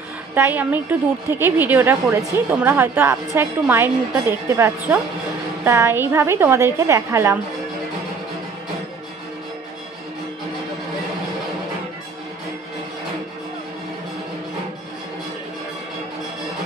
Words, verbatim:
তাই আমি একটু দূর থেকেই ভিডিওটা করেছি। তোমরা হয়তো আবছা একটু মায়ের মুখটা দেখতে পাচ্ছ, তা এইভাবেই তোমাদেরকে দেখালাম।